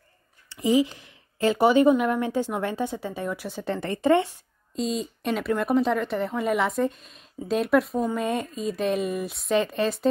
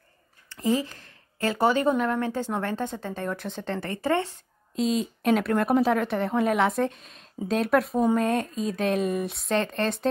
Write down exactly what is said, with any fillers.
Y el código nuevamente es noventa setenta y ocho setenta y tres. Y en el primer comentario te dejo el enlace del perfume y del set este